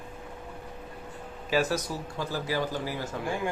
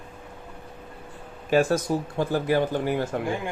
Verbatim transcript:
कैसे सूख मतलब गया, मतलब नहीं मैं समझा।